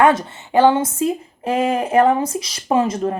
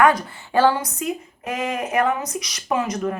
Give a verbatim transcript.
ela não se, é, ela não se expande durante